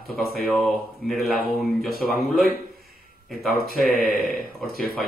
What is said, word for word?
Toko zaio nire lagun Joseba Anguloi, eta hortxe, hortxe